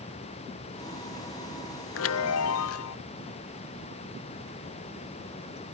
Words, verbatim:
(no speech)